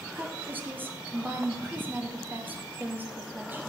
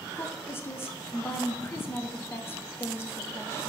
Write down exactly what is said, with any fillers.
Cough crystals combine prismatic effects with phase reflection.